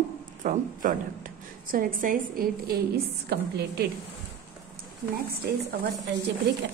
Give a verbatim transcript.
from product. So exercise eight A is completed. Next is our algebraic